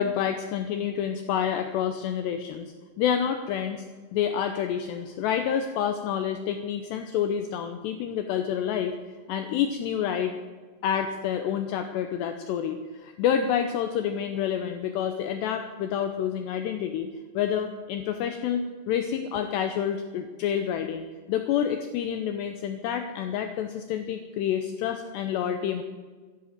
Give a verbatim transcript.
But bikes continue to inspire across generations. They are not trends, they are traditions. Riders pass knowledge, techniques, and stories down, keeping the culture alive, and each new ride adds their own chapter to that story. Dirt bikes also remain relevant because they adapt without losing identity, whether in professional racing or casual t- trail riding. The core experience remains intact, and that consistency creates trust and loyalty.